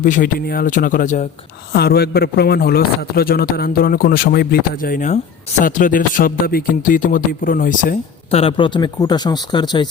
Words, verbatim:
বিষয়টি নিয়ে আলোচনা করা যাক। আরও একবার প্রমাণ হলো ছাত্র জনতার আন্দোলনে কোনো সময় বৃথা যায় না। ছাত্রদের সব দাবি কিন্তু ইতিমধ্যেই পূরণ হয়েছে। তারা প্রথমে কোটা সংস্কার চাইছে।